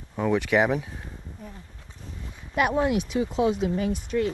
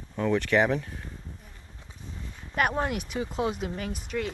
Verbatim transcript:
Oh, which cabin? Yeah. That one is too close to Main Street.